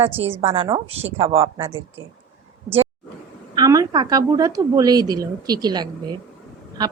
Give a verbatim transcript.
Cheese বানানো শেখাবো আপনাদেরকে। যে আমার কাকা বুড়া তো বলেই দিল কি কি লাগবে।